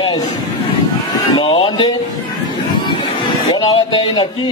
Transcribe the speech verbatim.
Yes. No, ¿dónde? Yo no voy a tener aquí.